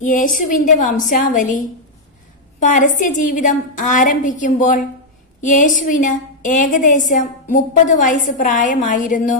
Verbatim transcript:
യേശുവിന്റെ വംശാവലി. പരസ്യജീവിതം ആരംഭിക്കുമ്പോൾ യേശുവിന് ഏകദേശം മുപ്പത് വയസ്സ് പ്രായമായിരുന്നു.